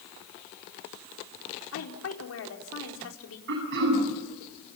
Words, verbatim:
I am quite aware that science has to be